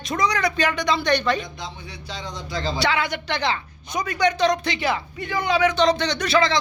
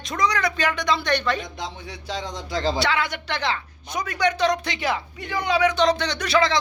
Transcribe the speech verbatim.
ছোট করে একটা পেয়ারটার দাম চাই ভাই, দাম হচ্ছে চার হাজার টাকা। চার হাজার টাকা শফিক ভাইয়ের তরফ থেকে, বিজন লাভের তরফ থেকে দুইশো টাকা